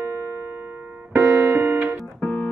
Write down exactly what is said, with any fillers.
(no speech)